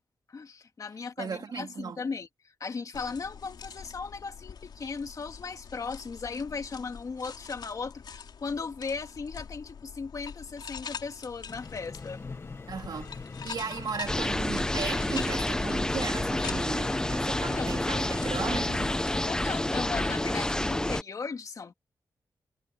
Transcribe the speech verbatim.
Na minha família é assim não. também. A gente fala, não, vamos fazer só um negocinho pequeno, só os mais próximos. Aí um vai chamando um, outro chama outro. Quando vê, assim, já tem tipo cinquenta, sessenta pessoas na festa. Aham. Uhum. E aí mora todo mundo no interior de São